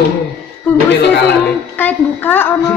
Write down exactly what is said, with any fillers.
Bungkus sing kait buka ono